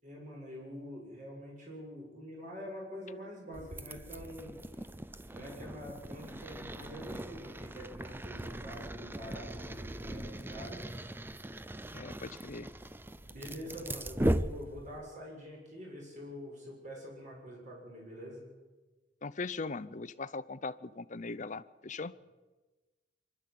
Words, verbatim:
É, mano, eu realmente eu comi lá é uma coisa mais básica, não é tão. Não é aquela tanto que pode crer. Beleza, mano. Eu vou, eu vou dar uma saidinha aqui, ver se eu, se eu peço alguma coisa pra comer, beleza? Então fechou, mano. Eu vou te passar o contato do Ponta Negra lá. Fechou?